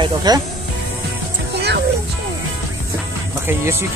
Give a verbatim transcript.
Okay? I cannot reach it. Okay, yes you can.